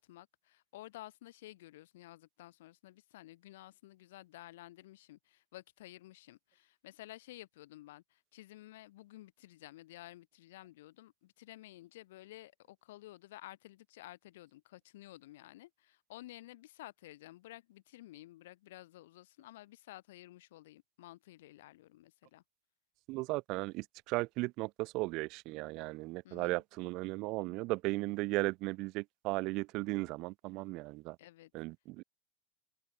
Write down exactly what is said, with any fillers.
atmak. Orada aslında şey görüyorsun yazdıktan sonrasında, bir saniye, günü aslında güzel değerlendirmişim, vakit ayırmışım. Mesela şey yapıyordum ben, çizimimi bugün bitireceğim ya da yarın bitireceğim diyordum. Bitiremeyince böyle o kalıyordu ve erteledikçe erteliyordum, kaçınıyordum yani. Onun yerine bir saat ayıracağım, bırak bitirmeyeyim, bırak biraz da uzasın ama bir saat ayırmış olayım mantığıyla ilerliyorum mesela. Aslında zaten hani istikrar kilit noktası oluyor işin ya. Yani ne Hı kadar hı. yaptığının önemi olmuyor da beyninde yer edinebilecek hale getirdiğin zaman tamam yani zaten. Evet. Yani